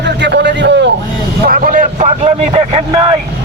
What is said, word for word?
বলে দিব, পাগলের পাগলামি দেখেন নাই।